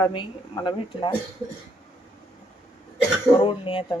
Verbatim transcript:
मी मला भेटला रोडने आता